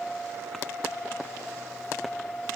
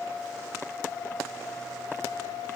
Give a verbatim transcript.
(no speech)